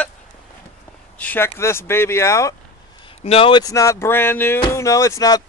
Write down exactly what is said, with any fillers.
Check this baby out. No, it's not brand new. No, it's not